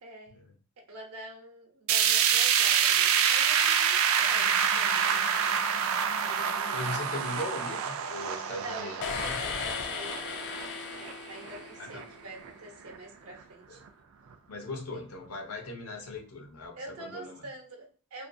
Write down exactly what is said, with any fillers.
É, ela dá um dá uma viajada mesmo, mas é muito diferente também. E você terminou o livro? O Não, eu Trabalho ainda não terminei. Ainda não sei o que vai acontecer mais pra frente. Mas gostou, então vai, vai terminar essa leitura, não é algo que você Eu tô abandona mais. gostando. É um